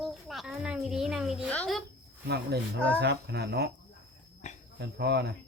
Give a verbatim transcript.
เอานั่งดีๆนั่งดีๆอึ๊บนั่งเล่นโทรศัพท์ขนาดเนาะเป็นพ่อนะ